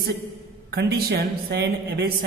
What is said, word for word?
conditions and abyss